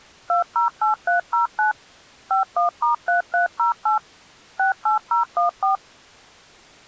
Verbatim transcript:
(no speech)